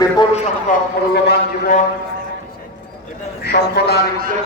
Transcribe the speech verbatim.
বিপুল সংখ্যক মূল্যবান জীবন সম্পদ